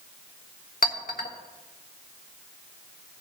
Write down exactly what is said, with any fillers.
(no speech)